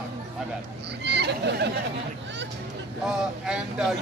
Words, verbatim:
My bad. uh, and uh,